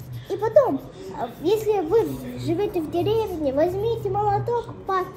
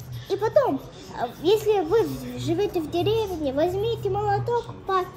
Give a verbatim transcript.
И потом, если вы живете в деревне, возьмите молоток,